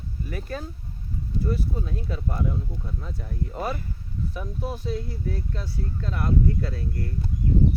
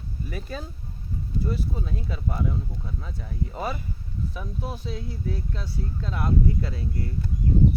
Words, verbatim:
लेकिन जो इसको नहीं कर पा रहे उनको करना चाहिए, और संतों से ही देखकर सीखकर आप भी करेंगे।